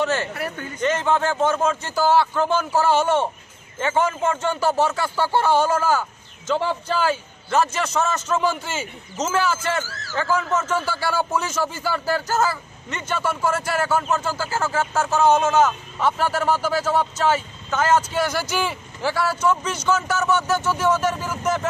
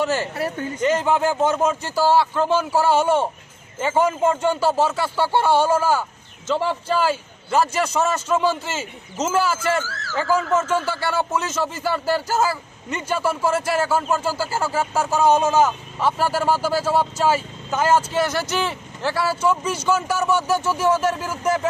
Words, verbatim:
এইভাবে বর্বরচিত আক্রমণ করা হলো, এখন পর্যন্ত বরখাস্ত করা হলো না। জবাব চাই, রাজ্যের স্বরাষ্ট্রমন্ত্রী ঘুমে আছেন, এখন পর্যন্ত কেন পুলিশ অফিসারদের যারা নির্যাতন করেছেন এখন পর্যন্ত কেন গ্রেপ্তার করা হলো না? আপনাদের মাধ্যমে জবাব চাই। তাই আজকে এসেছি, এখানে চব্বিশ ঘন্টার মধ্যে যদি ওদের বিরুদ্ধে